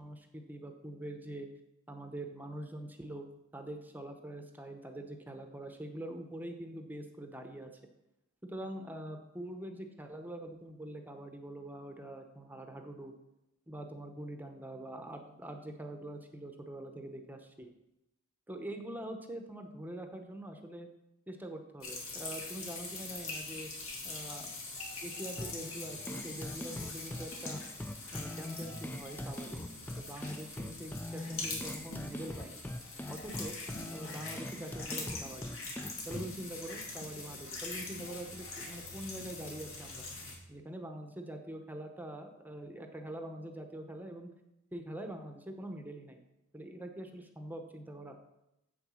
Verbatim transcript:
সংস্কৃতি বা পূর্বের যে আমাদের মানুষজন ছিল তাদের চলাফেরার স্টাইল, তাদের যে খেলা করা, সেইগুলোর উপরেই কিন্তু বেস করে দাঁড়িয়ে আছে। সুতরাং আহ, পূর্বের যে খেলাগুলোর কথা তুমি বললে, কাবাডি বলো বা ওইটা এখন হাডা- হাডুডু বা তোমার গুলি ডান্ডা বা আর আর যে খেলাগুলো ছিল ছোটবেলা থেকে দেখে আসছি, তো এইগুলা হচ্ছে তোমার ধরে রাখার জন্য আসলে চেষ্টা করতে হবে। আহ, তুমি জানো কিনা জানি না যে আহ, এশিয়ার যে দেশগুলো আছে সেই দেশগুলোর মধ্যে কিন্তু একটা চ্যাম্পিয়নশিপ হয় কাবাডি। তো বাংলাদেশ কিন্তু সেই চ্যাম্পিয়নশিপে কখনো মেডেল পায়নি, অথচ আহ, বাংলাদেশি জাতীয় খেলা হচ্ছে কাবাডি। তাহলে তুমি চিন্তা করো, কাবাডি মাঠে তাহলে তুমি চিন্তা করো আসলে মানে কোন জায়গায় দাঁড়িয়ে আছি আমরা, যেখানে বাংলাদেশের জাতীয় খেলাটা আহ, একটা খেলা বাংলাদেশের জাতীয় খেলা এবং সেই খেলায় বাংলাদেশের কোনো মেডেলই নাই। তাহলে এটা কি আসলে সম্ভব চিন্তা করা?